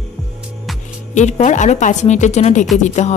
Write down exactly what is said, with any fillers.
এরপর আরও পাঁচ মিনিটের জন্য ঢেকে দিতে হবে।